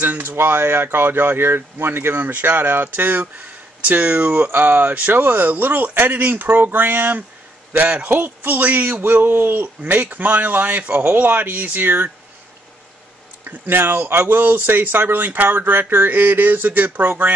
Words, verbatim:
reasons why I called y'all here, wanted to give him a shout out too, to uh, show a little editing program that hopefully will make my life a whole lot easier. Now, I will say Cyberlink Power Director, it is a good program.